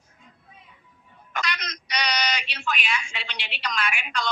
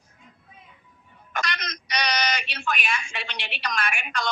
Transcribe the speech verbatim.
Kan uh, info ya dari penyidik kemarin kalau